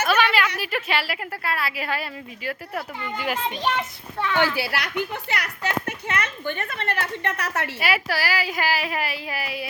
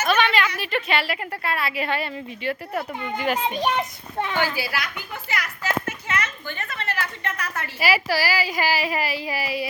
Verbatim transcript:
ও মামি আপনি একটু খেয়াল রাখেন তো কার আগে হয়, আমি ভিডিওতে তো অত বুঝতে পারছি। ওই যে রাফি করছে আস্তে আস্তে খেয়াল, বুঝে যাবেন রাফিটা তাড়াতাড়ি। এই তো এই হ্যাঁ হ্যাঁ হ্যাঁ